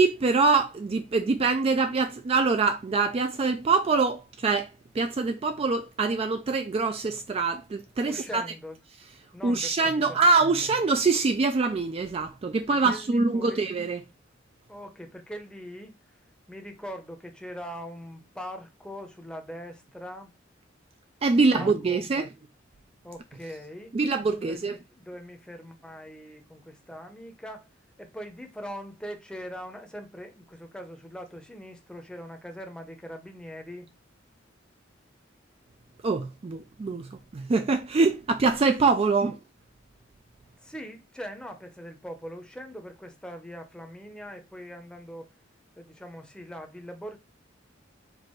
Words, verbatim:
però dipende da piazza, allora da Piazza del Popolo, cioè Piazza del Popolo arrivano tre grosse strade, tre uscendo, strade uscendo, ah uscendo sì sì, via Flaminia, esatto, che poi va sul Lungotevere. Ok, perché lì mi ricordo che c'era un parco sulla destra. È Villa Borghese. Ok. Villa Borghese. Dove, dove mi fermai con questa amica. E poi di fronte c'era, una, sempre in questo caso sul lato sinistro, c'era una caserma dei carabinieri. Oh, boh, non lo so. A Piazza del Popolo? Sì, cioè no, a Piazza del Popolo, uscendo per questa via Flaminia e poi andando, diciamo sì, là, Villa Borghese.